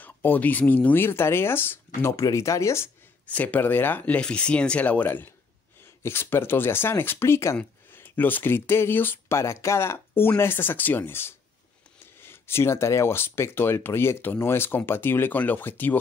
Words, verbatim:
o disminuir tareas no prioritarias, se perderá la eficiencia laboral. Expertos de Asana explican los criterios para cada una de estas acciones. Si una tarea o aspecto del proyecto no es compatible con el objetivo